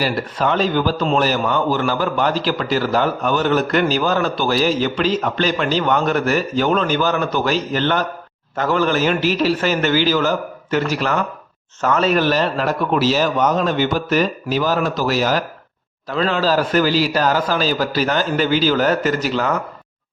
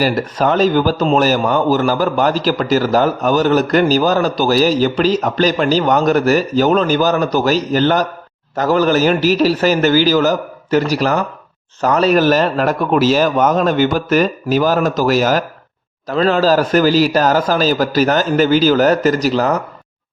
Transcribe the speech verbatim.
சாலை விபத்து மூலமா ஒரு நபர் பாதிக்கப்பட்டிருந்தால் அவர்களுக்கு நிவாரணத் தொகையை எப்படி அப்ளை பண்ணி வாங்குறது, எவ்வளோ நிவாரணத் தொகை, எல்லா தகவல்களையும் டீட்டெயில்ஸாக இந்த வீடியோவில் தெரிஞ்சுக்கலாம். சாலைகளில் நடக்கக்கூடிய வாகன விபத்து நிவாரணத் தொகையை தமிழ்நாடு அரசு வெளியிட்ட அரசாணையை பற்றி தான் இந்த வீடியோவில் தெரிஞ்சுக்கலாம்.